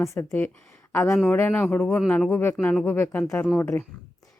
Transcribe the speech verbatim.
ಅನಿಸ್ತೈತಿ. ಅದನ್ನು ನೋಡೇ ನಾವು ಹುಡುಗರು ನನಗೂ ಬೇಕು ನನಗೂ ಬೇಕಂತಾರೆ ನೋಡ್ರಿ.